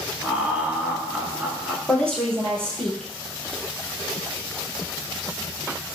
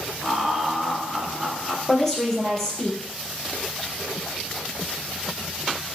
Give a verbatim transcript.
For this reason I speak.